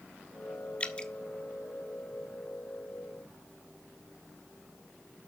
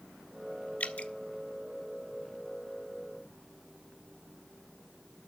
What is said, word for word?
(no speech)